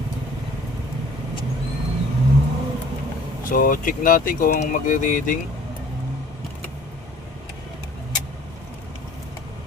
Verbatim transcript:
So check natin kung magre-reading.